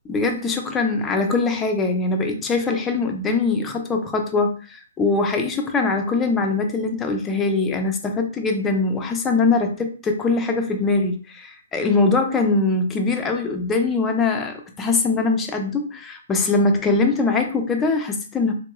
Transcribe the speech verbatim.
بجد شكرا على كل حاجة، يعني أنا بقيت شايفة الحلم قدامي خطوة بخطوة. وحقيقي شكرا على كل المعلومات اللي انت قلتها لي، أنا استفدت جدا وحاسة إن أنا رتبت كل حاجة في دماغي. الموضوع كان كبير قوي قدامي وأنا كنت حاسة إن أنا مش قده، بس لما اتكلمت معاك وكده حسيت إن